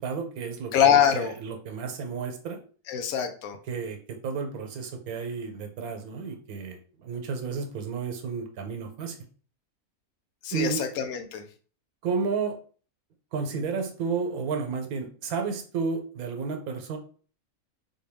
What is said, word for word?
Dado que es lo que se Claro. lo que más se muestra, Exacto. que que todo el proceso que hay detrás, ¿no? Y que muchas veces, pues, no es un camino fácil. Sí, Mm. exactamente. ¿Cómo consideras tú? O bueno, más bien, ¿sabes tú de alguna perso